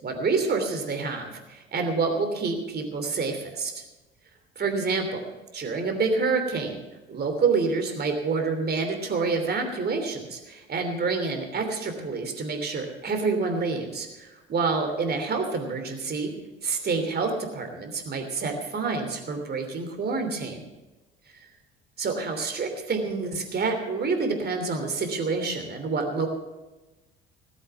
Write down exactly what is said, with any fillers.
what resources they have, and what will keep people safest. For example, during a big hurricane, local leaders might order mandatory evacuations and bring in extra police to make sure everyone leaves, while in a health emergency, state health departments might set fines for breaking quarantine. So how strict things get really depends on the situation and what local